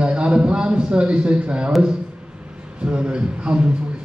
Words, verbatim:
Uh, the plan is thirty-six hours for the one hundred forty.